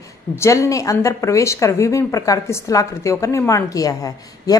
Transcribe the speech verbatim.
जल ने अंदर प्रवेश कर विभिन्न प्रकार की स्थलाकृतियों का निर्माण किया है। यह